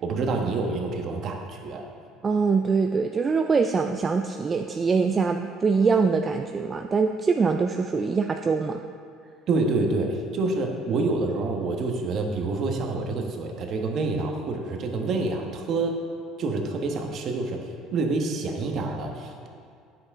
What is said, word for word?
我不知道你有没有这种感觉？嗯，对对，就是会想想体验体验一下不一样的感觉嘛，但基本上都是属于亚洲嘛。对对对，就是我有的时候我就觉得，比如说像我这个嘴的这个味道，或者是这个胃啊，特就是特别想吃，就是略微咸一点儿的。